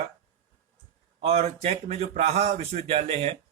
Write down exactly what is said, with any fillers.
और चेक में जो प्राहा विश्वविद्यालय है